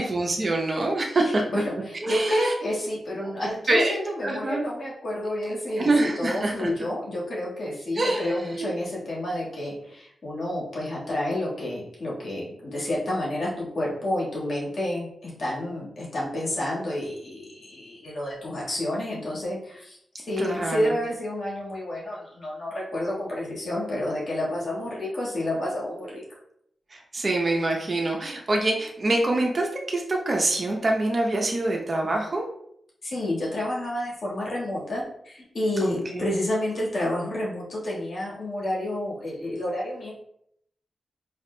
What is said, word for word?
Funcionó. Bueno, yo creo que sí, pero no aquí Pe haciendo memoria ajá. no me acuerdo bien si si todo fluyó. Yo creo que sí, yo creo mucho en ese tema de que uno, pues, atrae lo que lo que de cierta manera tu cuerpo y tu mente están están pensando y y lo de tus acciones. Entonces, sí sí debe Claro. haber sido un año muy bueno. No no recuerdo con precisión, pero de que la pasamos rico, sí la pasamos muy rico. Sí, me imagino. Oye, ¿me comentaste que esta ocasión también había sido de trabajo? Sí, yo trabajaba de forma remota y Okey. precisamente el trabajo remoto tenía un horario, e el horario mío